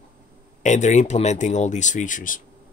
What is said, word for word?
and they're implementing all these features.